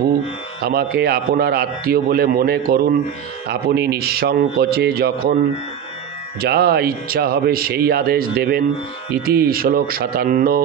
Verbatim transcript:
আমাকে আপনার আত্মীয় বলে মনে করুন। আপনি নিঃসংকোচে যখন যা ইচ্ছা হবে সেই আদেশ দেবেন। ইতি শ্লোক সাতান্ন।